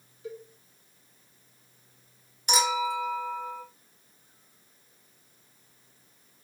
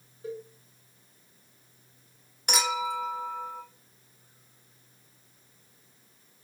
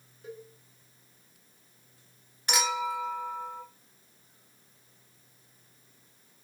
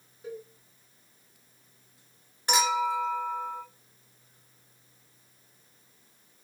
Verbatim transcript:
(no speech)